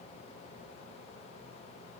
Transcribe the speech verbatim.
(no speech)